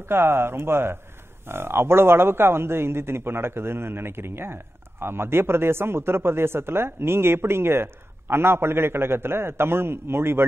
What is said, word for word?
ரொம்ப அவ்வளவு அளவுக்கா வந்து இந்தி திணிப்பு நடக்குதுன்னு நினைக்கிறீங்க? மத்திய பிரதேசம், உத்தரப்பிரதேசத்துல நீங்க எப்படி இங்க அண்ணா பல்கலைக்கழகத்துல தமிழ் மொழி